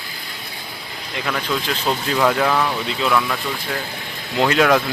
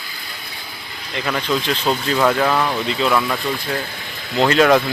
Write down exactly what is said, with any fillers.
এখানে চলছে সবজি ভাজা, ওদিকেও রান্না চলছে। মহিলা রাঁধুনি